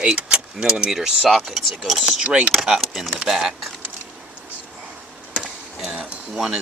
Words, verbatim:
eight millimeter sockets that go straight up in the back. Uh, one is